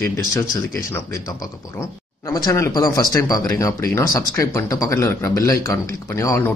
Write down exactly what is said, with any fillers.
in distance education அப்படின்னு தான் பார்க்க போறோம். நம்ம சேனல் இப்போதான் ஃபர்ஸ்ட் டைம் பார்க்குறீங்க அப்படின்னா சப்ஸ்கிரைப் பண்ணிட்டு பக்கத்தில் இருக்கிற பெல் ஐக்கான் கிளிக் பண்ணி ஆல்